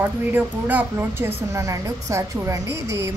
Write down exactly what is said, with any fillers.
Short video కూడా upload చేస్తున్నానండి, ఒకసారి చూడండి. ఇది